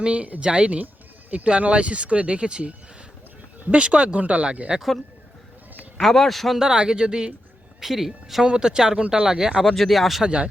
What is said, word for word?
আমি যাইনি, একটু অ্যানালাইসিস করে দেখেছি বেশ কয়েক ঘন্টা লাগে। এখন আবার সন্ধ্যার আগে যদি ফিরি সম্ভবত চার ঘন্টা লাগে, আবার যদি আসা যায়